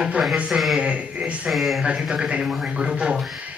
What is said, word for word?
Pues ese, ese ratito que tenemos en grupo